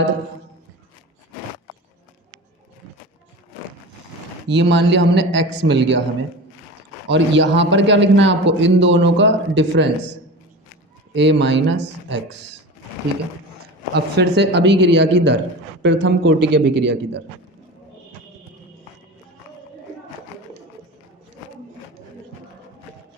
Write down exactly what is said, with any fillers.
ये मान लिया हमने x मिल गया हमें, और यहाँ पर क्या लिखना है आपको, इन दोनों का डिफरेंस a माइनस एक्स। ठीक है, अब फिर से अभिक्रिया की दर, प्रथम कोटि की अभिक्रिया की दर,